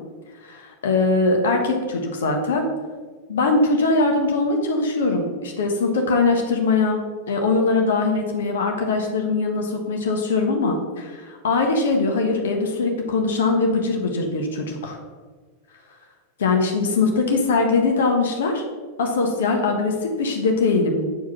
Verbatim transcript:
Eee, erkek bir çocuk zaten. Ben çocuğa yardımcı olmaya çalışıyorum. İşte, sınıfta kaynaştırmaya, eee, oyunlara dâhil etmeye ve arkadaşlarının yanına sokmaya çalışıyorum ama aile şey diyor, "Hayır, evde sürekli konuşan ve bıcır bıcır bir çocuk." Yani, şimdi sınıftaki sergilediği davranışlar asosyal, agresif ve şiddete eğilim.